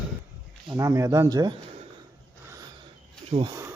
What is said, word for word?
અને આ મેદાન છે જુઓ.